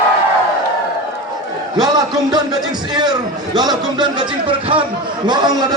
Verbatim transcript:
Ngala kumdan gajing seir, ngala kumdan gajing perkhan, ngoang